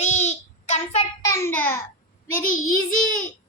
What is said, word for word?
very comfort and uh, very easy